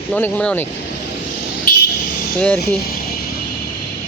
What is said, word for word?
অনেক মানে অনেক তো আর কি।